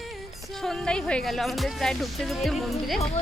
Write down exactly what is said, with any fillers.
সন্ধ্যাই হয়ে গেল আমাদের প্রায় ঢুকতে ঢুকতে মন্দিরে।